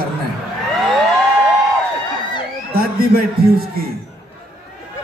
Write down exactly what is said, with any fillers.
करना है। दादी बैठी उसकी